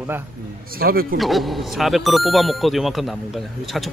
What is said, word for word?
사백 퍼센트 사백 퍼센트 뽑아 먹고도 요만큼 남은 거냐. 자초